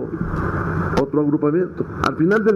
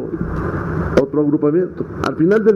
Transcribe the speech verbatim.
otro agrupamiento. Al final del